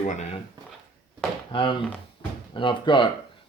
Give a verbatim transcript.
one out. Um, and I've got